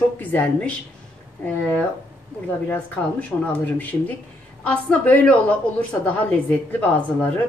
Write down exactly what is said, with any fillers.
Çok güzelmiş. Ee, burada biraz kalmış, onu alırım şimdi. Aslında böyle ol olursa daha lezzetli bazıları.